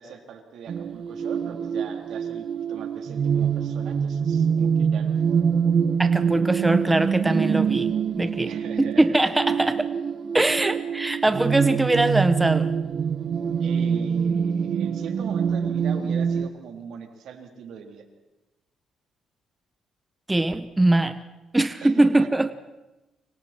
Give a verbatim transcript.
ser parte de Acapulco Shore, pero pues ya, ya soy un poquito más decente como persona, entonces como que ya no. Acapulco Shore, claro que también lo vi. ¿De qué? ¿A poco sí te hubieras lanzado? Eh, en cierto momento de mi vida hubiera sido como monetizar mi estilo de vida. Qué mal.